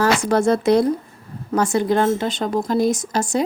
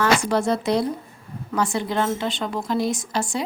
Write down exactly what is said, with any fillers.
মাছ ভাজা তেল, মাছের গ্রানটা সব ওখানেই আছে।